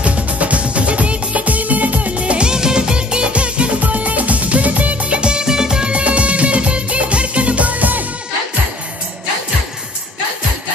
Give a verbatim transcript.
(no speech)